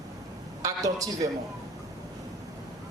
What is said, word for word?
attentivement.